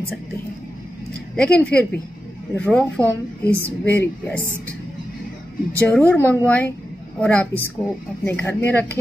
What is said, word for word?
सकते हैं, लेकिन फिर भी raw form is very best. ज़रूर मंगवाएं और आप इसको अपने घर में रखें।